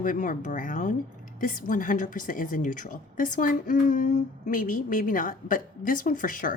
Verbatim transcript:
a bit more brown. This one hundred percent is a neutral. This one, mm, maybe, maybe not, but this one for sure.